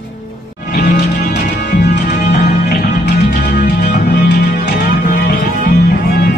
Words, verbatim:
(no speech)